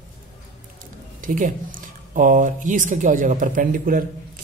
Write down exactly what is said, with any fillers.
ठीक है। और ये इसका क्या हो जाएगा, परपेंडिकुलर।